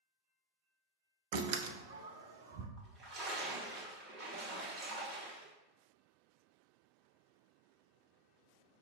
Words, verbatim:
(no speech)